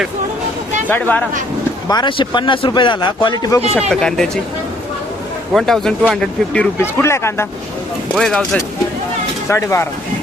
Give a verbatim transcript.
साडे बारा बाराशे पन्नास रुपये झाला. क्वालिटी बघू शकता कांद्याची. One thousand two hundred fifty rupees. कुठला आहे कांदा? होय गावचा. साडे बारा